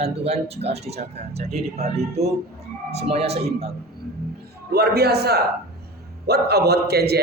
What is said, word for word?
Dan Tuhan juga harus dijaga. Jadi di Bali itu semuanya seimbang. Luar biasa. What about K J